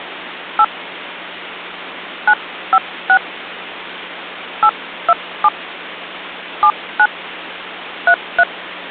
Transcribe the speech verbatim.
(no speech)